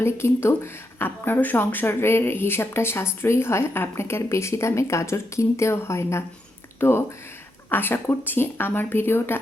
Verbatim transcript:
তাহলে কিন্তু আপনারও সংসারের হিসাবটা সাশ্রয়ী হয়, আর আপনাকে আর বেশি দামে গাজর কিনতেও হয় না। তো আশা করছি আমার ভিডিওটা